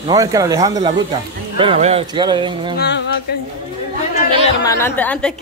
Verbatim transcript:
No, es que la Alejandra es la bruta. Pero la voy a checar. No, ok. Mi hermana, antes, antes que...